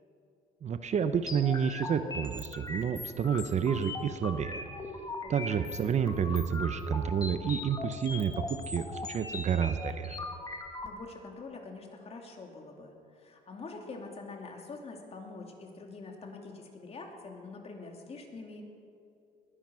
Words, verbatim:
Вообще, обычно они не исчезают полностью, но становятся реже и слабее. Также со временем появляется больше контроля, и импульсивные покупки случаются гораздо реже. Но больше контроля, конечно, хорошо было бы. А может ли эмоциональная осознанность помочь и с другими автоматическими реакциями, ну, например, с лишними